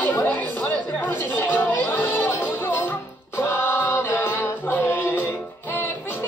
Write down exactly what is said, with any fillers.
What is it? What is it? What does it say?